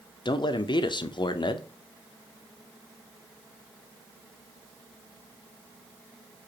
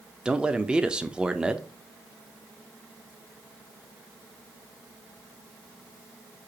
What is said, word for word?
Don't let him beat us, implored Ned.